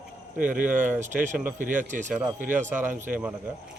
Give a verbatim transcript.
స్టేషన్లో ఫిర్యాదు చేశారు. ఆ ఫిర్యాదు సారాంశం ఏమనగా